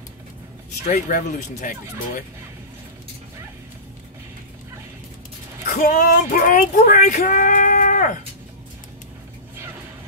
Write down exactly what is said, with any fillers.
Straight revolution tactics, boy. Combo breaker!